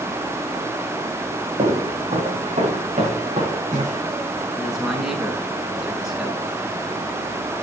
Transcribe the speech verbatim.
It is my neighbour, answered the scout.